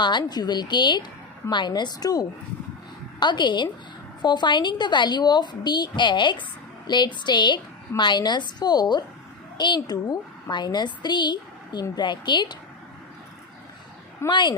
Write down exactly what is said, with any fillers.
and you will get minus two. Again, for finding the value of dx, let's take minus four into minus three in bracket minus